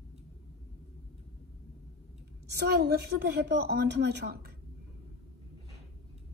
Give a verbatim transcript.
So I lifted the hippo onto my trunk.